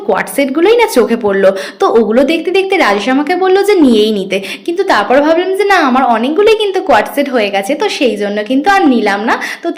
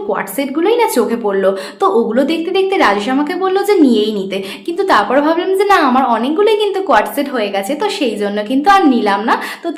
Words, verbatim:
Quart সেটগুলোই না চোখে পড়লো। তো ওগুলো দেখতে দেখতে রাজেশ আমাকে বললো যে নিয়েই নিতে, কিন্তু তারপর ভাবলাম যে না, আমার অনেকগুলোই কিন্তু কোয়ার্ট সেট হয়ে গেছে, তো সেই জন্য কিন্তু আর নিলাম না। তো